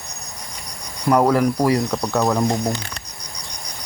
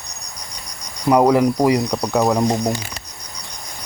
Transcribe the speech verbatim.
Maulan po yun kapag walang bubong.